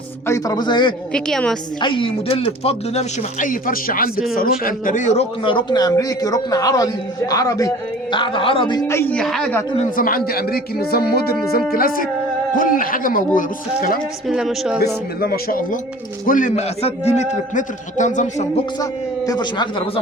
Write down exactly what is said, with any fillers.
اي ترابيزه ايه فيك يا مصر، اي موديل بفضل الله نمشي مع اي فرش عندك، صالون انتريه، ركنه ركن امريكي، ركن عربي عربي قاعده عربي، اي حاجه هتقولي نظام عندي امريكي، نظام مودرن، نظام كلاسيك، كل حاجه موجوده. بص الكلام بسم الله ما شاء الله، بسم الله ما شاء الله. كل المقاسات دي متر بمتر، تحطها نظام سمبوكسه تفرش معاك ترابيزه